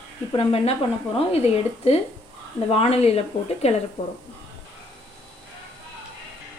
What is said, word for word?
இப்போ நம்ம என்ன பண்ண போகிறோம், இதை எடுத்து இந்த வாணலியில் போட்டு கிளற போகிறோம்.